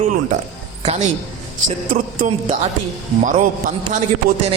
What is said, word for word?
శత్రువులు ఉంటారు, కానీ శత్రుత్వం దాటి మరో పంథానికి పోతేనే